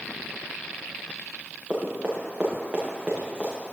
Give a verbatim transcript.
(no speech)